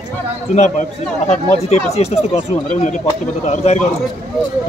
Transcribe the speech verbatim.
चुनाव भएपछि अर्थात् म जितेपछि यस्तो यस्तो गर्छु भनेर उनीहरूले प्रतिबद्धताहरू जारी गर्नु